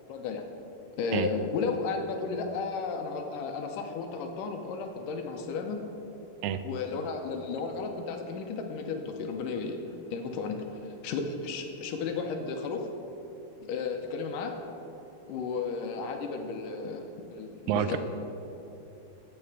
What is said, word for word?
رجاء. آه، ولو قال بقى تقول لي لا انا غلط، آه، انا صح وانت غلطان، وبقول لك اتفضلي مع السلامه. مم. ولو انا لو انا غلط وانت عايز تكملي كده كملي كده بالتوفيق، ربنا ي- يعني يكون في عونك. شوف ش- شوف لك واحد خروف، آه، تتكلمي معاه وعادي بال بال- بالمحكم.